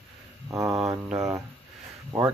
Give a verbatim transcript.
on uh, March